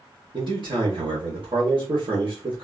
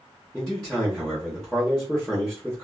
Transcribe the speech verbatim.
In due time, however, the parlors were furnished with